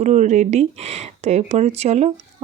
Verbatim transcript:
পুরো রেডি। তো এরপরে চলো